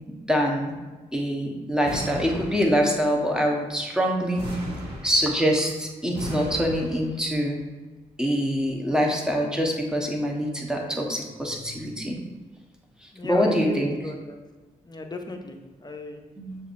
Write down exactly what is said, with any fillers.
than a lifestyle. It could be a lifestyle, but I would strongly suggest it not turning into a lifestyle just because it might lead to that toxic positivity. But Yeah, what do you I think? got that. Yeah, definitely. I